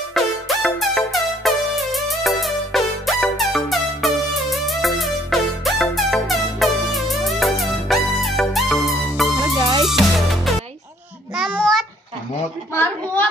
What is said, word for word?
Halo guys. Mamut. Mamut. Marmut.